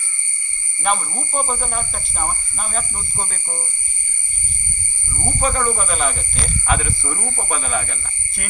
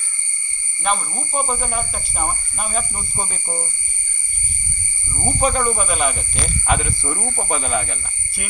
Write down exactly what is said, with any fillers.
ನಾವು ರೂಪ ಬದಲಾದ ತಕ್ಷಣ ನಾವು ಯಾಕೆ ನೋಡ್ಕೋಬೇಕು? ರೂಪಗಳು ಬದಲಾಗತ್ತೆ, ಆದರೆ ಸ್ವರೂಪ ಬದಲಾಗಲ್ಲ.